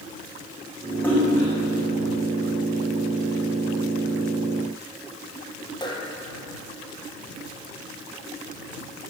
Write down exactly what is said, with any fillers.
(no speech)